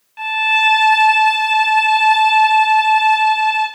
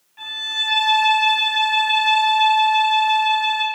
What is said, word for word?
(no speech)